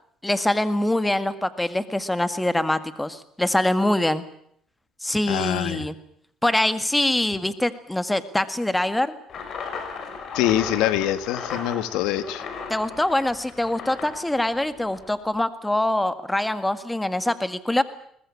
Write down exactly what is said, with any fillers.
le salen muy bien los papeles que son así dramáticos. Le salen muy bien. Ah, ya. Sí, por ahí sí, viste, no sé, Taxi Driver. Sí, sí la vi, esa sí me gustó, de hecho. ¿Te gustó? Bueno, si te gustó Taxi Driver y te gustó cómo actuó Ryan Gosling en esa película,